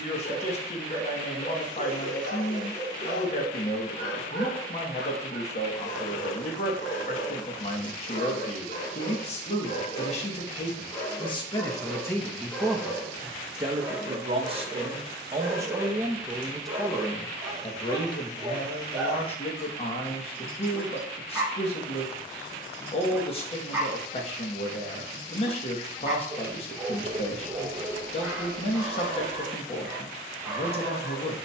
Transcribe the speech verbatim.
your suggestion that I may modify my opinion, I would have to note that it is not my habit to do so after a deliberate expression of my mature views. He next smoothed it with a sheet of paper and spread it on the table before him. Delicate with bronze skin, almost oriental in its coloring, had raven hair, large liquid eyes, the pure but exquisite lips. All the stigmata of fashion were there. The monsieur passed by this administration, dealt with many subjects of importance, wrote about her work,